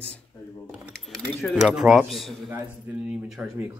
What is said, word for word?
Make sure we got props. The guys didn't even charge me a